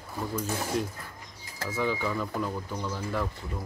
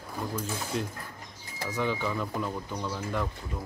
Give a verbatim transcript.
Le ko je fais. Ça ça ka na pona ko tonga bandako donc